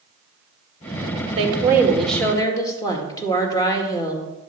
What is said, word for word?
They plainly show their dislike to our dry hill.